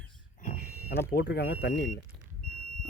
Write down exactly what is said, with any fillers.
ஆனால் போட்டிருக்காங்க, தண்ணி இல்லை.